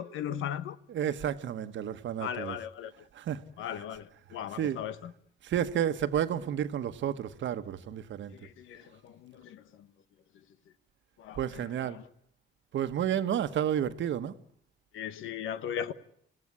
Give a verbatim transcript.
el orfanato? Exactamente, el orfanato. Vale, vale, vale. Vale, vale. Guau, me ha sí. gustado esta. Sí, es que se puede confundir con los otros, claro, pero son diferentes. Sí, sí, sí, los confundo siempre son los dos, sí, sí, sí. Wow, pues genial. Pues muy bien, ¿no? Ha estado divertido, ¿no? Sí, sí, ya otro día